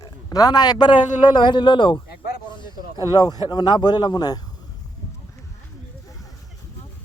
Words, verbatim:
রানা একবারে হেঁটে লই লো হেঁটে লই লো একবারে বরণ যেত না না বইলাম মনে